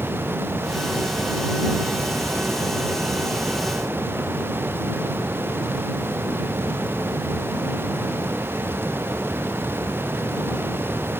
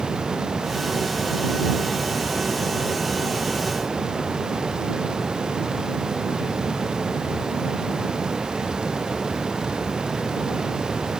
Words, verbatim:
(no speech)